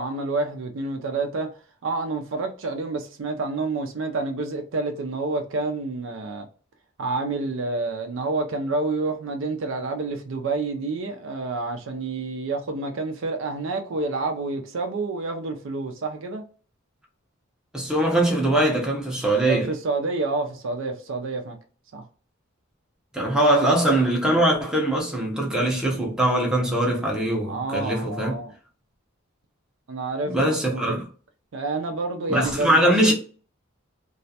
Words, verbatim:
عمل واحد واثنين وثلاثة. اه انا متفرجتش عليهم بس سمعت عنهم، وسمعت عن الجزء الثالث ان هو كان آه عامل آه ان هو كان راوي يروح مدينة الالعاب اللي في دبي دي آه عشان ي- ياخد مكان فرقة هناك ويلعبوا ويكسبوا وياخدوا الفلوس، صح كده؟ بس هو ما كانش في دبي، ده كان في كان في السعودية. السعودية، اه في السعودية، في السعودية فاكر صح. كان هو أصلا اللي كان وقع الفيلم أصلا تركي آل الشيخ وبتاع، هو اللي كان صارف عليه اه وكلفه، فاهم. اه انا عارفها. بس ف... يعني انا برضو يعني بس ما ب... عجبنيش.